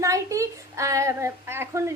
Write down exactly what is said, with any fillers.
nightie এখন